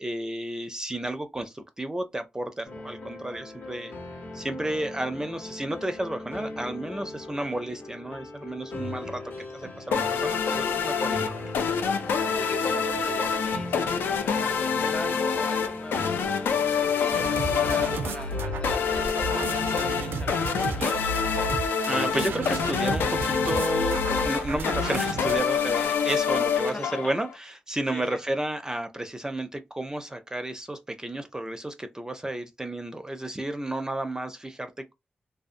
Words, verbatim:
eh, sin algo constructivo te aporte algo, al contrario, siempre siempre, al menos, si no te dejas bajonear, al menos es una molestia, ¿no? Es al menos un mal rato que te hace pasar una persona. Ah, pues yo creo que estudiar un poquito, no no me refiero a estudiar, eh, eso en lo que vas a ser bueno, sino me refiero a precisamente cómo sacar esos pequeños progresos que tú vas a ir teniendo. Es decir, no nada más fijarte